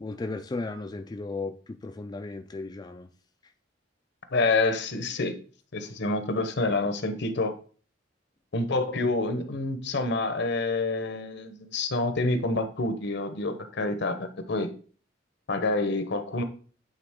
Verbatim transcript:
Molte persone l'hanno sentito più profondamente, diciamo. Eh, sì, sì, sì, sì, sì, molte persone l'hanno sentito un po' più, insomma, eh, sono temi combattuti, oddio, per carità, perché poi magari qualcuno